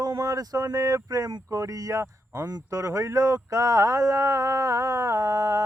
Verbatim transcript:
তোমার সনে প্রেম করিয়া অন্তর হইল কালা।